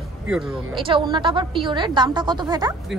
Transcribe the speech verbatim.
পিওরের ওড়না। এটা ওড়নাটা আবার পিওরের, দামটা কত ভাই এটা?